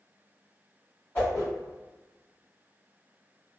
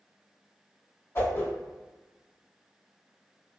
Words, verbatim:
(no speech)